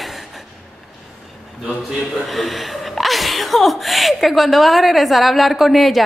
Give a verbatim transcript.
Yo siempre estoy... Ay, no, que cuando vas a regresar a hablar con ella.